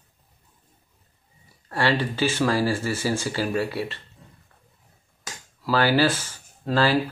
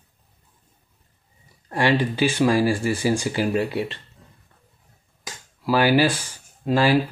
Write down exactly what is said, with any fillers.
and this minus this in second bracket, minus nine